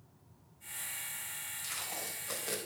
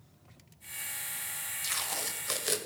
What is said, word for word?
(no speech)